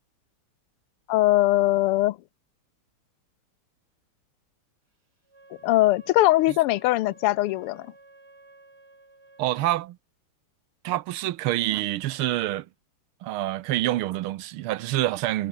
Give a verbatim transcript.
呃呃，这个东西是每个人的家都有的嘛？哦，它它不是可以就是呃可以拥有的东西，它就是好像